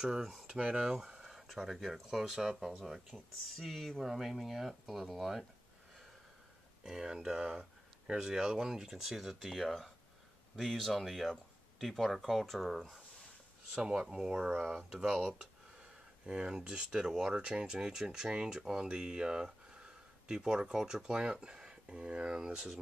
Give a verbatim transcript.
tomato. Try to get a close-up, although I can't see where I'm aiming at below the light. And uh, here's the other one. You can see that the uh, leaves on the uh, deep water culture are somewhat more uh, developed, and just did a water change, an nutrient change on the uh, deep water culture plant, and this is